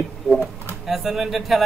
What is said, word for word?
অ্যাসাইনমেন্টের ঠেলা